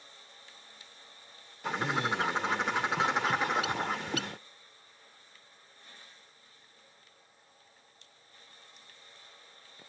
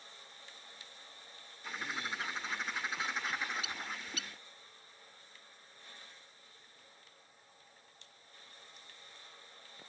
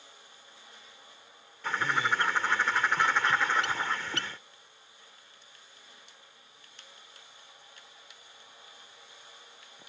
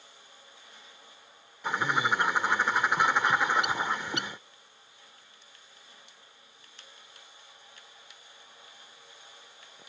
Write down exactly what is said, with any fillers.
(no speech)